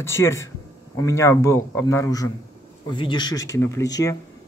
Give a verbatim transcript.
Червь у меня был обнаружен в виде шишки на плече.